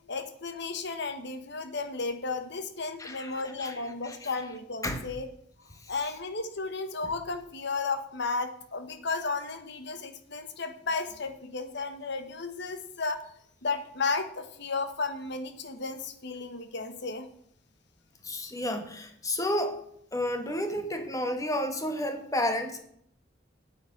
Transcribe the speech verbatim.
explanation and review them later. This strength memory and understand, we can say. And many students overcome fear of math because online videos explain step by step, we can say, and reduces uh, that math fear from many children's feeling, we can say. Yeah. So, uh, do you think technology also help parents